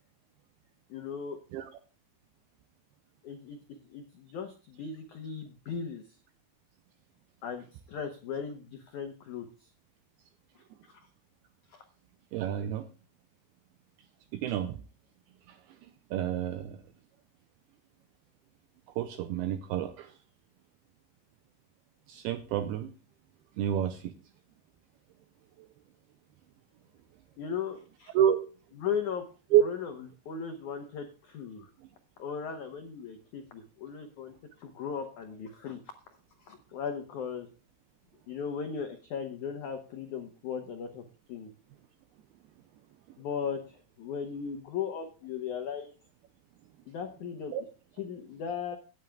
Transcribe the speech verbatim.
You know, it, it, it, it's just basically bills and stress wearing different clothes. Yeah, you know, speaking of uh, coats of many colors, same problem, new outfit. You know, growing up, growing up, we've always wanted to, or rather, when we were kids, we've always wanted to grow up and be free. Why? Because you know, when you're a child, you don't have freedom towards a lot of things. But when you grow up, you realize that freedom is still that.